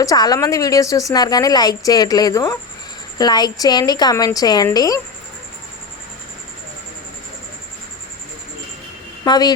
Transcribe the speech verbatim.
చాలామంది వీడియోస్ చూస్తున్నారు కానీ లైక్ చేయట్లేదు. లైక్ చేయండి, కామెంట్ చేయండి. మా